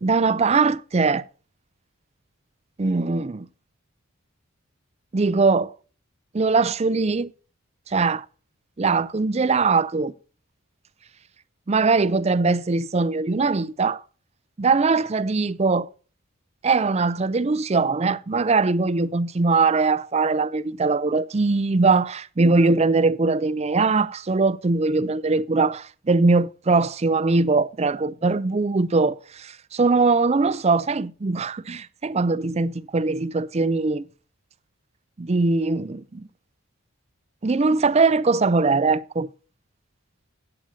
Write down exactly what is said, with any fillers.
da una parte mm, dico lo lascio lì, cioè là congelato, magari potrebbe essere il sogno di una vita, dall'altra dico è un'altra delusione, magari voglio continuare a fare la mia vita lavorativa, mi voglio prendere cura dei miei axolot, mi voglio prendere cura del mio prossimo amico Drago Barbuto. Sono, non lo so, sai, sai quando ti senti in quelle situazioni di, di non sapere cosa volere, ecco.